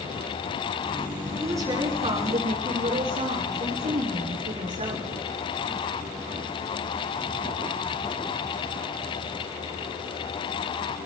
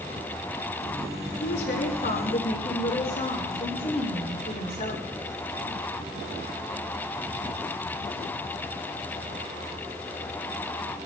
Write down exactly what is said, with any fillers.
He was very fond of making little songs and singing them to himself.